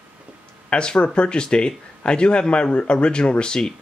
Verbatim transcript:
As for a purchase date, I do have my original receipt.